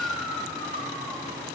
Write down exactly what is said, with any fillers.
(no speech)